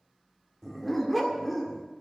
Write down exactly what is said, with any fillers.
(no speech)